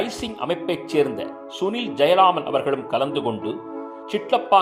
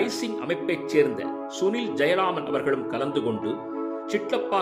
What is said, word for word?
rising அமைப்பைச் சேர்ந்த சுனில் ஜெயராமன் அவர்களும் கலந்து கொண்டு சிட்லப்பா